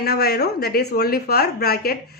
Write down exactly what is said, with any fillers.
inner wire, that is only for bracket.